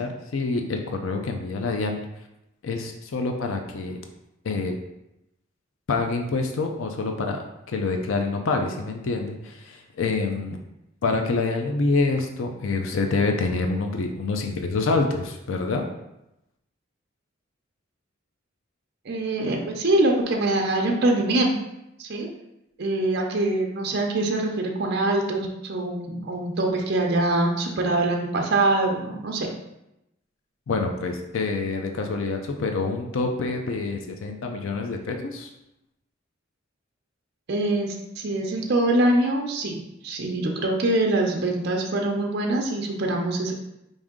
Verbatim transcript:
si el correo que envía la DIAN es solo para que eh, pague impuesto o solo para que lo declare y no pague, ¿sí me entiende? Eh, para que la DIAN envíe esto, eh, usted debe tener unos, unos ingresos altos, ¿verdad? Eh, pues sí, lo que me da el emprendimiento, ¿sí? Eh, a que no sé a qué se refiere con altos o un, o un tope que haya superado el año pasado, no, no sé. Bueno, pues eh, de casualidad superó un tope de sesenta millones de pesos. Eh, si es en todo el año, sí, sí, yo creo que las ventas fueron muy buenas y superamos ese.